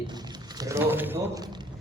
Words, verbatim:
Pero ito,